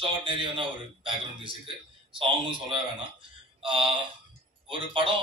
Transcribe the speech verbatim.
எக்ஸ்ட்ராடினரியான ஒரு பேக்ரவுண்ட் மியூசிக்கு, சாங்கும் சொல்ல வேணாம். ஒரு படம்